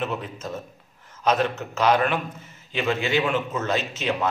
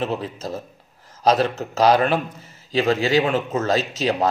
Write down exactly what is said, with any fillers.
அனுபவித்தவர். அதற்கு காரணம் இவர் இறைவனுக்குள் ஐக்கியமான